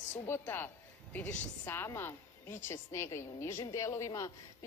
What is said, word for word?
Subota, vidiš i sama, biće snega i u nižim delovima.